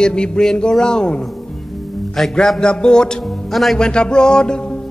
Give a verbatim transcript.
made me brain go round. I grabbed a boat and I went abroad.